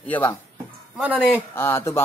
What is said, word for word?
Iya bang. Mana nih? Ah tuh bang.